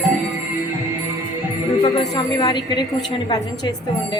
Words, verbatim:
రూపగోస్వామి వారు ఇక్కడే కూర్చొని భజన చేస్తూ ఉండేవారు.